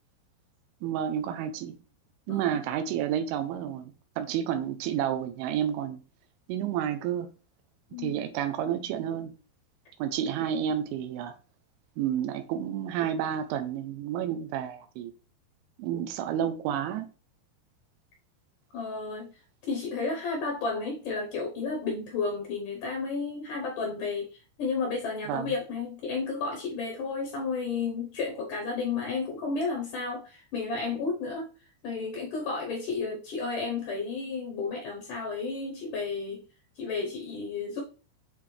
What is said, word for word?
Vâng, em có hai chị. Nhưng Ờ. mà cả hai chị ấy lấy chồng mất rồi. Thậm chí còn chị đầu ở nhà em còn đi nước ngoài cơ. Thì lại càng khó nói chuyện hơn. Còn chị hai em thì uh, lại cũng hai ba tuần mới về thì sợ lâu quá. Ờ, thì chị thấy là hai ba tuần ấy thì là kiểu ý là bình thường thì người ta mới hai ba tuần về. Thế nhưng mà bây giờ nhà có Vâng, việc này thì em cứ gọi chị về thôi, xong rồi chuyện của cả gia đình mà em cũng không biết làm sao, mình và em út nữa. Rồi em cứ gọi với chị, chị ơi em thấy bố mẹ làm sao ấy, chị về chị về chị giúp